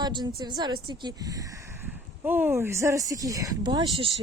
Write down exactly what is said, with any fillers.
Саджанців. Зараз тільки, ой, зараз тільки бачиш,